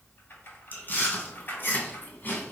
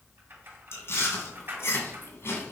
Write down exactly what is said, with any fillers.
(no speech)